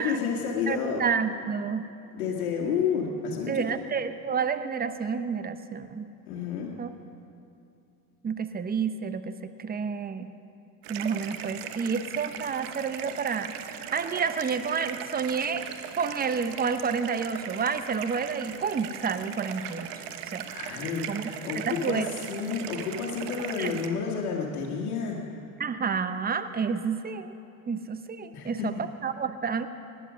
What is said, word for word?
Pues han sabido Exacto. desde, uh, hace mucho Deberían tiempo. de eso va de generación en generación, Ujú. ¿no? Lo que se dice, lo que se cree, que más o menos pues, y eso hasta ha servido para, ay mira, soñé con el, soñé con el, con el cuarenta y ocho, va y se lo juega y pum, sale el cuarenta y ocho. O sea, Ay, como que interpretas tú ocupa eso. sí, ocupa siempre lo de los números de la lotería. Ajá, eso sí, eso sí, eso ha pasado bastante.